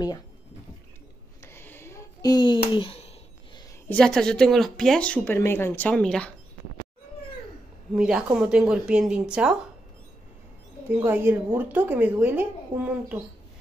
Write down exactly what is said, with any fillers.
mía. Y, y ya está, yo tengo los pies súper mega hinchados, mirad. Mirad cómo tengo el pie hinchado. Tengo ahí el bulto que me duele un montón.